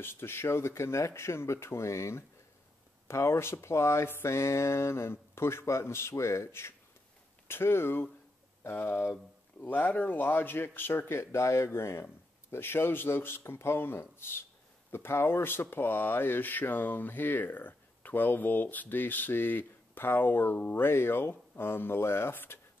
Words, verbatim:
is to show the connection between power supply, fan, and push-button switch to uh, ladder logic circuit diagram that shows those components. The power supply is shown here, twelve volts D C power rail on the left,